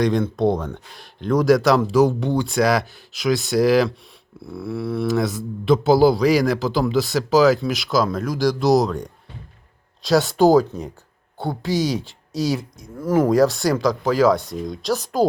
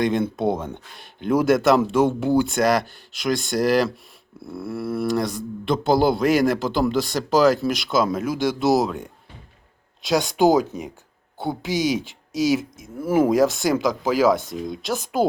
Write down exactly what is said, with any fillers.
він повен. Люди там довбуться, щось е, до половини, потім досипають мішками. Люди добрі. Частотник купіть. І, ну, я всім так пояснюю. Частотник.